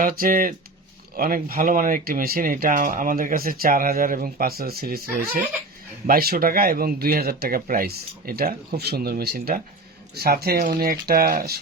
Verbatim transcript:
হচ্ছে অনেক ভালো মানের একটি মেশিন। এটা আমাদের কাছে চার হাজার এবং পাঁচ হাজার সিরিজ রয়েছে, বাইশশো টাকা এবং দুই হাজার টাকা প্রাইস। এটা খুব সুন্দর মেশিনটা। সাথে উনি একটা